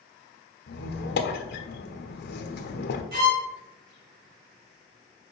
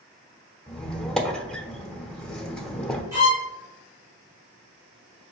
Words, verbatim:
(no speech)